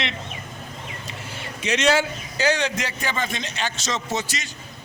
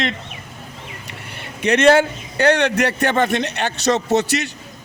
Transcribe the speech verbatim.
career এই দেখতে পাচ্ছেন একশো পঁচিশ